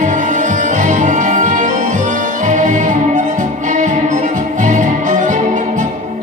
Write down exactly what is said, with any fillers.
(no speech)